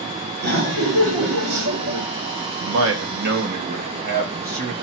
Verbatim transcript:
might have known it would happen sooner